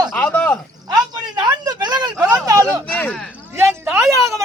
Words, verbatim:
ஆமா அப்படி நான்கு பிள்ளைகள் பிறந்தாலும் என் தாயாக